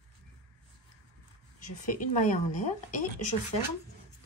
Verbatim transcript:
Je fais une maille en l'air et je ferme